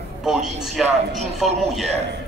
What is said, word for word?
Policja informuje.